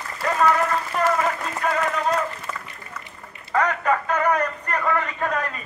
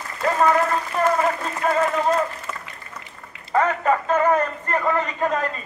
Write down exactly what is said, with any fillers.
মারার উত্তর আমরা ঠিক জায়গায় দেবো। হ্যাঁ ডাক্তাররা এমসি এখনো লিখে দেয়নি।